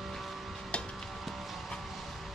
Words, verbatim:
(no speech)